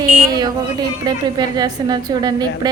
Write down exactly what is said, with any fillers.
ఒక్కొక్కటి ఇప్పుడే ప్రిపేర్ చేస్తున్నారు చూడండి. ఇప్పుడే